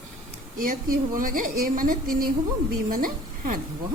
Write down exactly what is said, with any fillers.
ইয়াত কি হ'ব লাগে, এ মানে তিনি হ'ব, বি মানে সাত হ'ব।